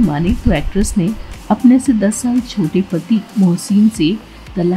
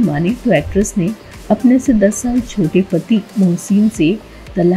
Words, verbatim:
मानी तो एक्ट्रेस ने अपने से दस साल छोटे पति मोहसिन से तलाक